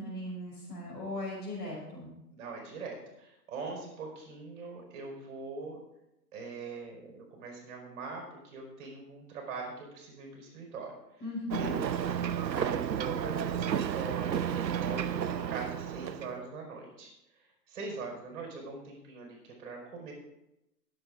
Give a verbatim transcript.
Ali nessa ou é direto? Não, é direto. onze e pouquinho eu vou, eh, eu começo a me arrumar, porque eu tenho um trabalho que eu preciso ir para o escritório. Uhum. Então eu volto para casa seis horas da noite. seis horas da noite eu dou um tempinho ali que é para comer.